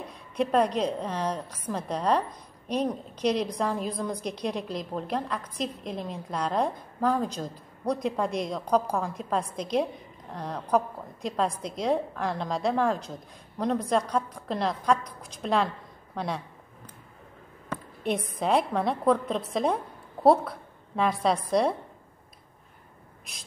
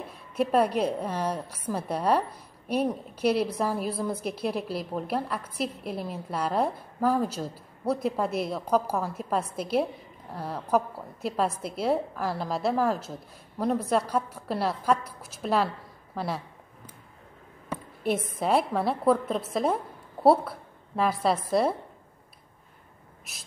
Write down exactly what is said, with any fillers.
tepagi qismida eng kerak bizning yuzimizga kerakli bo'lgan aktiv elementlari mavjud. Bu tepadagi qopqog'in tepasidagi qop tepasidagi nimada mavjud. Buni biz qattiqqina qattiq kuch bilan mana essak, mana ko'rib turibsizlar, ko'k narsasi